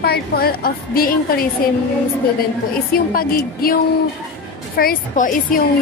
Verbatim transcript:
Part po of being tourism student po is yung pagig yung first po is yung